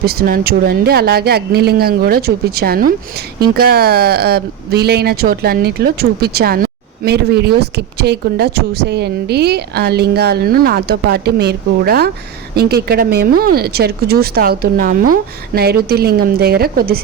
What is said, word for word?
చూపిస్తున్నాను చూడండి. అలాగే అగ్నిలింగం కూడా చూపించాను, ఇంకా వీలైన చోట్ల అన్నిటిలో చూపించాను. మీరు వీడియో స్కిప్ చేయకుండా చూసేయండి ఆ లింగాలను నాతో పాటు మీరు కూడా. ఇంకా ఇక్కడ మేము చెరుకు జ్యూస్ తాగుతున్నాము నైరుతి లింగం దగ్గర. కొద్దిసేపు